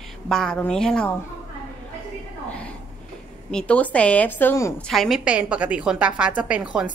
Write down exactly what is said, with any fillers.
บาร์ตรงนี้ให้เรามีตู้เซฟซึ่งใช้ไม่เป็นปกติคนตาฟ้าจะเป็นคน